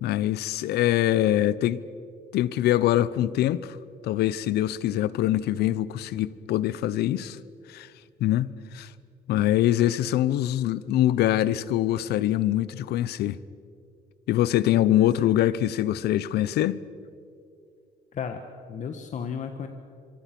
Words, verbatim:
Mas é, tem, tenho que ver agora com o tempo. Talvez, se Deus quiser, por ano que vem vou conseguir poder fazer isso, né? Mas esses são os lugares que eu gostaria muito de conhecer. E você tem algum outro lugar que você gostaria de conhecer? Cara, meu sonho é conhecer.